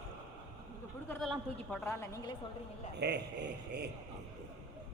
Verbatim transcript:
இங்க புடுக்கறதெல்லாம் தூக்கி போடுறால நீங்களே சொல்றீங்கல்ல.